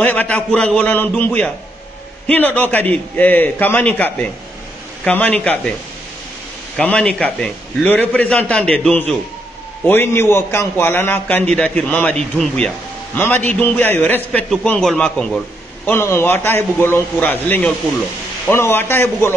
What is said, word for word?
heɓata courage wona noon Dumbuya hino ɗo kadi e kamani kaɓɓe kamani kaɓɓe kamani kaɓɓe le représentant des Donzo o inni wo kanko alana candidature Mamadi Doumbouya Mamadi Doumbouya yo respecte konngol makko ngol ono on wawata heɓugol on courage leñol pullo ono wawata heɓugol